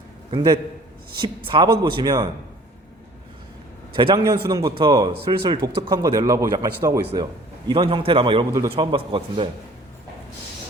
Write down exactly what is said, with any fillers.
근데 십사 번 보시면 재작년 수능부터 슬슬 독특한 거 내려고 약간 시도하고 있어요. 이런 형태를 아마 여러분들도 처음 봤을 것 같은데